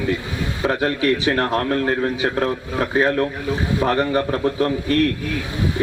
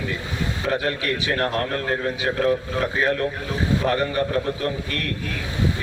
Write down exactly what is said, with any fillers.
ప్రజలకి ఇచ్చిన హామీలు నిర్వహించే ప్రక్రియలో భాగంగా ప్రభుత్వం ఈ